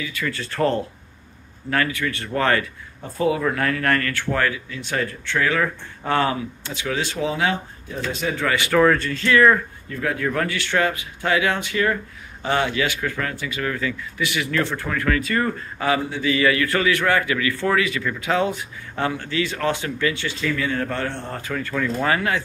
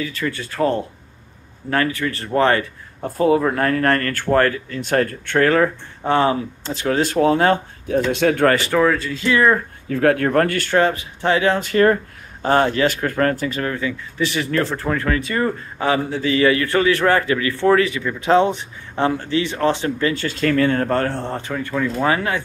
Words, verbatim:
eighty-two inches tall, ninety-two inches wide, a full over ninety-nine inch wide inside trailer. Um, let's go to this wall now. As I said, dry storage in here. You've got your bungee straps, tie downs here. Uh, yes, Chris Brandt thinks of everything. This is new for twenty twenty-two. Um, the uh, utilities rack, W D forties, your paper towels. Um, these awesome benches came in in about uh, twenty twenty-one, I think.